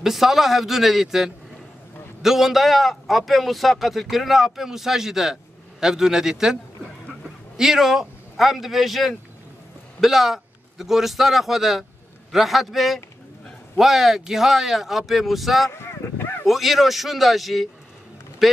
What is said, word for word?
بسالا هفدون ندیتن دو وندایا آپی موسا قتل کرنا آپی موسا جیده هفدون ندیتن ایرو ام دبیجن بلا دگورستان خواده راحت به و گیهای آپی موسا و ایرو شونده جی